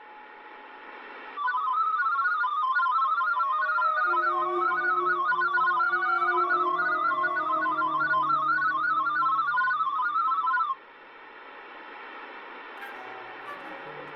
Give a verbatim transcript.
(no speech)